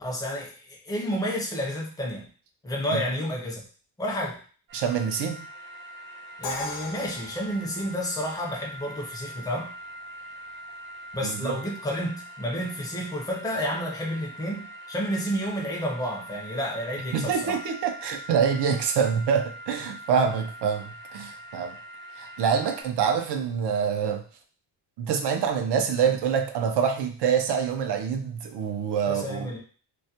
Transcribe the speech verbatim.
اصل يعني ايه المميز في الاجازات التانية غير ان هو يعني يوم اجازه ولا حاجه؟ شم النسيم. يعني ماشي، شم النسيم ده الصراحه بحب برضو الفسيخ بتاعه، بس لو بالظبط. جيت قارنت ما بين الفسيخ والفته يا عم انا بحب الاثنين. شم النسيم يوم العيد اربعه، فيعني لا العيد يكسب الصراحه. العيد يكسب. فاهمك فاهمك فاهمك. لعلمك انت عارف ان آه، انت سمعت عن الناس اللي هي بتقول لك انا فرحي تاسع يوم العيد و... تسع يوم و... العيد.